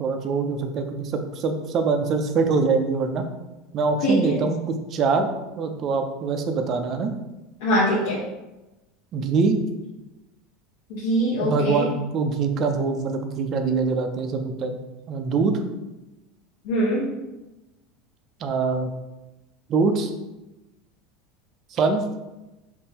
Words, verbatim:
थोड़ा क्लोज हो सकता है क्योंकि सब सब सब आंसर्स फिट हो जाएंगे, वरना मैं ऑप्शन ठीक है। देता हूँ कुछ चार, तो आप वैसे बताना है ना। हाँ ठीक है। घी, घी ओके। भगवान को घी का भोग, मतलब घी का दिया जलाते हैं, सब होता है। दूध, हम्म। फ्रूट्स, फल,